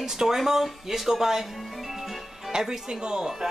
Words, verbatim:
In story mode, you just go by every single